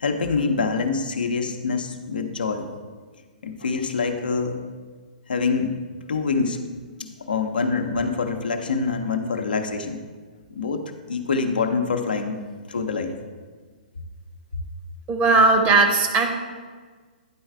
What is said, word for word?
helping me balance seriousness with joy. It feels like uh, having two wings, or one, one for reflection and one for relaxation, both equally important for flying through the life. Wow, that's ac-